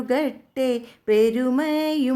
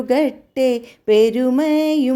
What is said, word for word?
ഗട്ടെ പെരുമയും